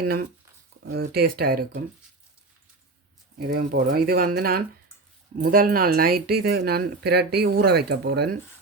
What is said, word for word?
இன்னும் டேஸ்ட்டாக இருக்கும். இதுவும் போடுவோம். இது வந்து நான் முதல் நாள் நைட்டு இது நான் பிரட்டி ஊற வைக்க போகிறேன்.